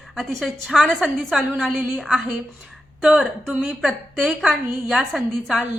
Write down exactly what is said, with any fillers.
अतिशय छान संधी चालून आलेली आहे, तर तुम्ही प्रत्येकाने या संधीचा